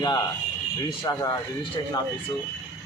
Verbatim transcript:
రిజిస్ట్రా registration office